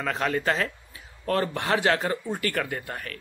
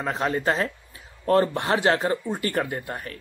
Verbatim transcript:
खाना खा लेता है और बाहर जाकर उल्टी कर देता है।